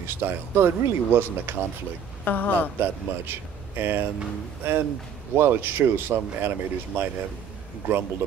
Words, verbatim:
style. So it really wasn't a conflict, uh-huh. not that much. And and while it's true, some animators might have grumbled